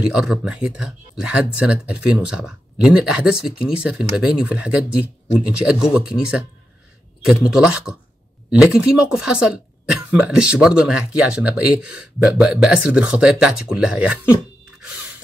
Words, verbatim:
يقرب ناحيتها لحد سنة ألفين وسبعة، لأن الأحداث في الكنيسة في المباني وفي الحاجات دي والإنشاءات جوه الكنيسة كانت متلاحقة. لكن في موقف حصل معلش برضه أنا هحكيه عشان أبقى إيه بأسرد الخطايا بتاعتي كلها يعني